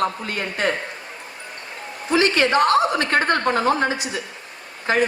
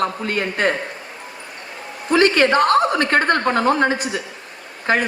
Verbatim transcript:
புலின்ட்டு புலிக்கு ஏதாவது ஒன்று கெடுதல் பண்ணணும்னு நினைச்சுது. கழு